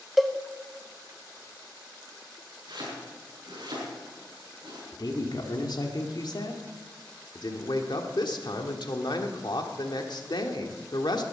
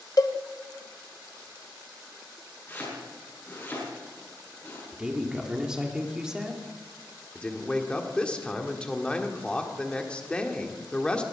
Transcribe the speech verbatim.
Eighty governance, I think you said? I didn't wake up this time until nine o'clock the next day. The rest